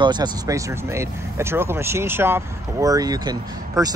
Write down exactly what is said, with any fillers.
Always has some spacers made at your local machine shop, or you can purchase